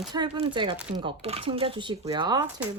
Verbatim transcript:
철분제 같은 거 꼭 챙겨주시고요. 철분